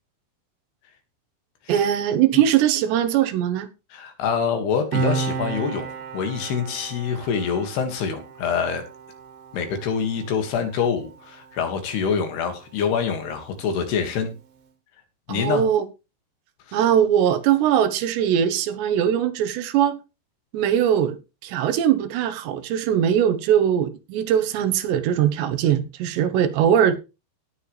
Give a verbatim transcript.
呃，你平时都喜欢做什么呢？啊，我比较喜欢游泳，我一星期会游三次泳，呃，每个周一、周三、周五，然后去游泳，然后游完泳，然后做做健身。您呢？哦，啊，我的话，我其实也喜欢游泳，只是说没有条件不太好，就是没有就一周三次的这种条件，就是会偶尔